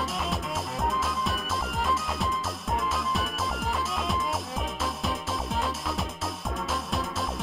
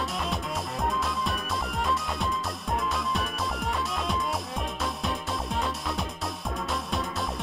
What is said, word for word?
(no speech)